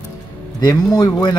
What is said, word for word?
de muy buena